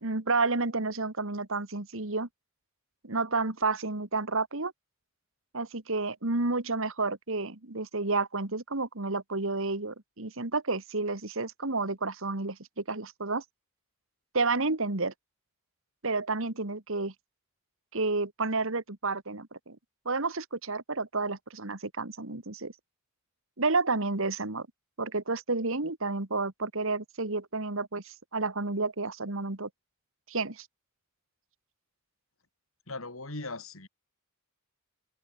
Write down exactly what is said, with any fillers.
mm, probablemente no sea un camino tan sencillo, no tan fácil ni tan rápido, así que mucho mejor que desde ya cuentes como con el apoyo de ellos y siento que si les dices como de corazón y les explicas las cosas, te van a entender, pero también tienes que, que poner de tu parte, ¿no? Porque podemos escuchar, pero todas las personas se cansan, entonces velo también de ese modo, porque tú estés bien y también por, por querer seguir teniendo pues a la familia que hasta el momento tienes. Claro, voy a seguir